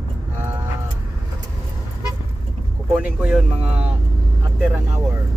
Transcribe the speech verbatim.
Uh, kukunin ko yun mga after an hour.